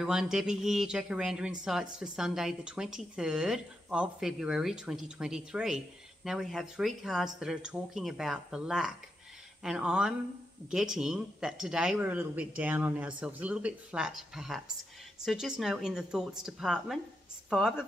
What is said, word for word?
Everyone, Debbie here, Jacaranda Insights for Sunday the twenty-third of February twenty twenty-three. Now we have three cards that are talking about the lack, and I'm getting that today we're a little bit down on ourselves, a little bit flat perhaps. So just know in the thoughts department, Five of